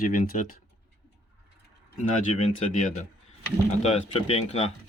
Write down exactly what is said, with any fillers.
dziewięćset na dziewięćset jeden. A to jest przepiękna